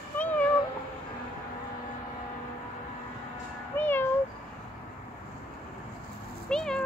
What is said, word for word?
Meow. Meow. Meow.